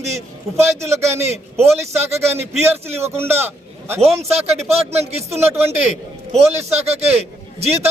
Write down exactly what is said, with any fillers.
ఉపాధ్యులకు కానీ పోలీస్ శాఖ కానీ పిఆర్సీలు ఇవ్వకుండా హోంశాఖ డిపార్ట్మెంట్కి ఇస్తున్నటువంటి పోలీస్ శాఖకి జీతం